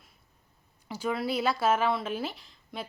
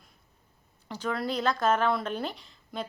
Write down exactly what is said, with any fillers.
చూడండి ఇలా కర్ర ఉండల్ని మె